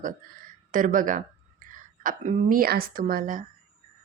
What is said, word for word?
तर बघा, मी आज तुम्हाला